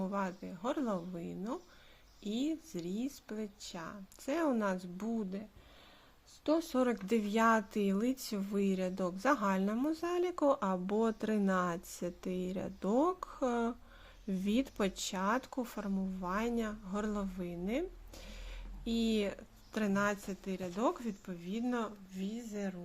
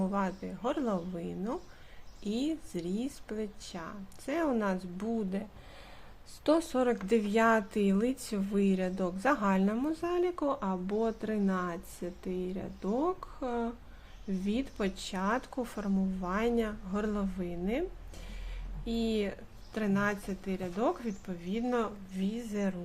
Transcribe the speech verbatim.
формувати горловину і зріз плеча. Це у нас буде сто сорок дев'ятий лицьовий рядок в загальному заліку або тринадцятий рядок від початку формування горловини. І тринадцятий рядок, відповідно, візерунку.